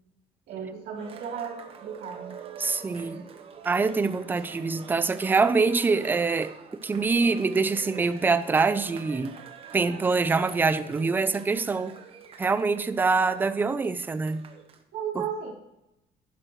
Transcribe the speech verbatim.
É, principalmente pela do carne. Sim. Ah, eu tenho vontade de visitar, só que realmente é, o que me, me deixa assim meio pé atrás de pen- planejar uma viagem para o Rio é essa questão realmente da, da violência, né? Não, como Por- assim?